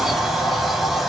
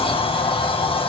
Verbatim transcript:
(no speech)